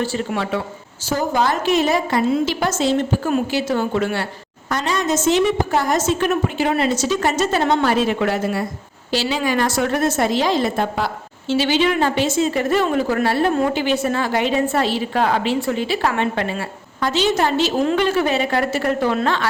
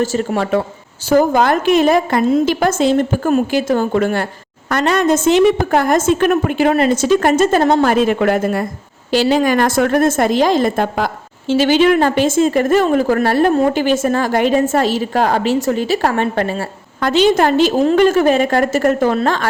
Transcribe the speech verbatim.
வச்சிருக்க மாட்டோம். ஸோ வாழ்க்கையில் கண்டிப்பாக சேமிப்புக்கு முக்கியத்துவம் கொடுங்க. ஆனால் அந்த சேமிப்புக்காக சிக்கனம் பிடிக்கிறோன்னு நினச்சிட்டு கஞ்சத்தனமாக மாறிடக்கூடாதுங்க. என்னங்க, நான் சொல்கிறது சரியா இல்லை தப்பா? இந்த வீடியோவில் நான் பேசியிருக்கிறது உங்களுக்கு ஒரு நல்ல மோட்டிவேஷனாக கைடன்ஸாக இருக்கா அப்படின்னு சொல்லிட்டு கமெண்ட் பண்ணுங்கள். அதையும் தாண்டி உங்களுக்கு வேறு கருத்துக்கள் தோணுனா